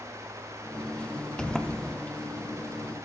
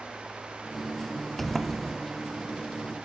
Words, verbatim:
(no speech)